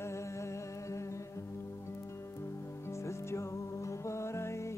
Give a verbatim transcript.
Siz